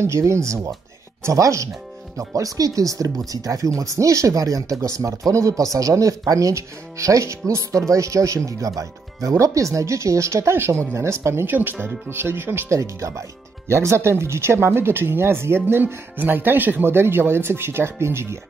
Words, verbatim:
dziewięć złotych. Co ważne, do polskiej dystrybucji trafił mocniejszy wariant tego smartfonu wyposażony w pamięć sześć plus sto dwadzieścia osiem gigabajtów. W Europie znajdziecie jeszcze tańszą odmianę z pamięcią cztery plus sześćdziesiąt cztery gigabajty. Jak zatem widzicie, mamy do czynienia z jednym z najtańszych modeli działających w sieciach pięć G.